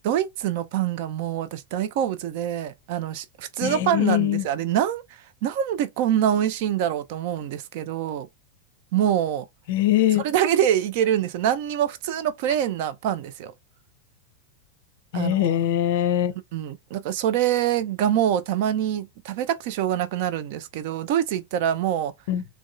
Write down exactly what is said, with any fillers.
ドイツのパンがもう私大好物で、あの、し普通のパンなんですよ。あええれ、なん、なんでこんな美味しいんだろうと思うんですけど、もう、それええだけでいけるんですよ。何にも普通のプレーンなパンですよ。あの、ええうん、だからそれがもうたまに食べたくてしょうがなくなるんですけど、ドイツ行ったらもうん